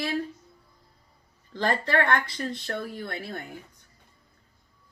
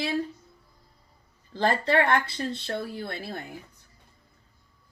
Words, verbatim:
Let their actions show you anyways.